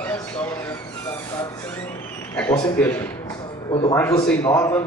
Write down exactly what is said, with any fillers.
É, com certeza. Quanto mais você inova,